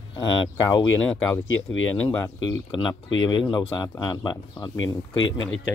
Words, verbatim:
cao viên nữa cao thì chuyện thì viên nước bạn cứ cần nạp viên với đầu sạt an bạn miền kia miền ấy